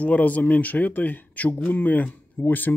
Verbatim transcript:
В два раза меньше этой, чугунные, восемь